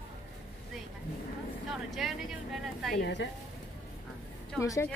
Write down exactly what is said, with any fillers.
gì mà cho nó chơi đấy chứ đây là tay. Cho nó chơi.